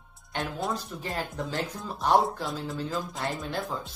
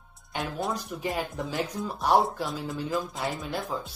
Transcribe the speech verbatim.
and wants to get the maximum outcome in the minimum time and efforts.